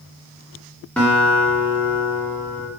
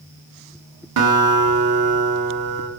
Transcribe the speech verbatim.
(no speech)